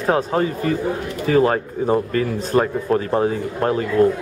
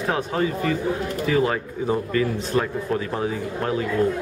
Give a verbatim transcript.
Tell us, how do you feel, feel like, you know, being selected for the bilingual, bilingual